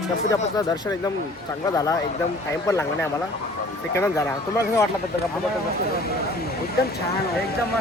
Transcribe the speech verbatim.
गणपती बाप्पाचं दर्शन एकदम चांगला झाला, एकदम टाइम पण लागला नाही आम्हाला, सेकंड झाला. तुम्हाला कसं वाटलं पद्धत? एकदम छान, एकदम